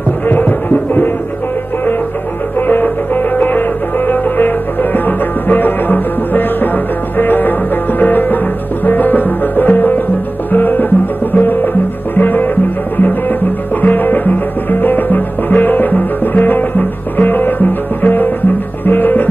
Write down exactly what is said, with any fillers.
(no speech)